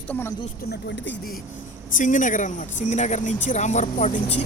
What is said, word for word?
మనం చూస్తున్నటువంటిది ఇది సింగనగర్ అన్నమాట. సింగనగర్ నుంచి రామవరపాడు నుంచి